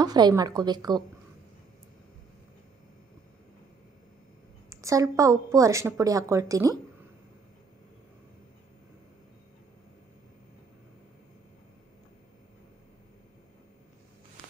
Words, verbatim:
Fry ಮಾಡ್ಕೋಬೇಕು. ಸ್ವಲ್ಪ ಉಪ್ಪು ಅರಿಶಿನ ಪುಡಿ ಹಾಕ್ಕೊಳ್ತೀನಿ.